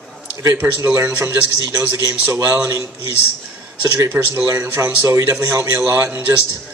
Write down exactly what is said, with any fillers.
a great person to learn from just because he knows the game so well, and he, he's such a great person to learn from. So he definitely helped me a lot, and just